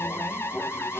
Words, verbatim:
moment